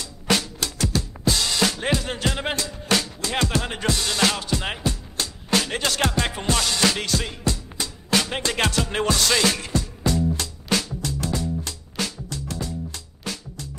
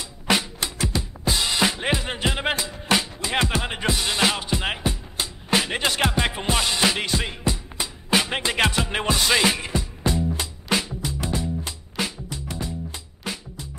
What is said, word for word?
Ladies and gentlemen, we have the Honey Drifters in the house tonight, and they just got back from Washington, D C I think they got something they want to say.